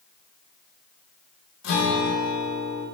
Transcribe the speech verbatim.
(no speech)